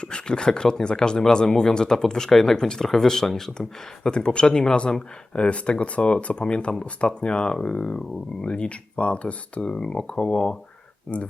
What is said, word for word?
już kilkakrotnie, za każdym razem mówiąc, że ta podwyżka jednak będzie trochę wyższa niż za tym, za tym poprzednim razem. Z tego, co, co pamiętam, ostatnia liczba to jest około